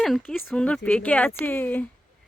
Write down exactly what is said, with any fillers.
কি সুন্দর পেকে আছে।